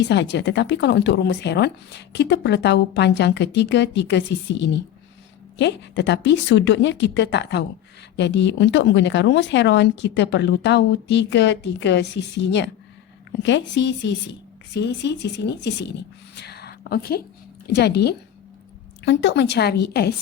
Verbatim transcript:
sahaja. Tetapi kalau untuk rumus Heron, kita perlu tahu panjang ketiga-tiga sisi ini. Okey, tetapi sudutnya kita tak tahu. Jadi untuk menggunakan rumus Heron, kita perlu tahu tiga-tiga sisinya. Okey, sisi-sisi. Sisi, sisi ini, sisi ini. Okey, jadi untuk mencari S,